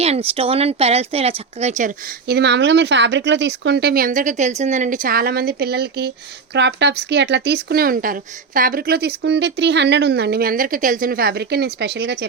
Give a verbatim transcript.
And stone and పెరల్స్తో ఇలా చక్కగా ఇచ్చారు. ఇది మామూలుగా మీరు ఫ్యాబ్రిక్లో తీసుకుంటే మీ అందరికీ తెలిసిందేనండి, చాలామంది పిల్లలకి క్రాప్ టాప్స్కి అట్లా తీసుకునే ఉంటారు. ఫ్యాబ్రిక్లో తీసుకుంటే త్రీ హండ్రెడ్ ఉందండి, మీ అందరికీ తెలిసిన ఫ్యాబ్రిక్. నేను స్పెషల్గా